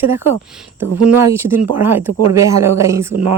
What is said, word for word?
দেখো। তো হুনো আর কিছুদিন পর হয়তো করবে হ্যালো গাইস গুড মর্নিং।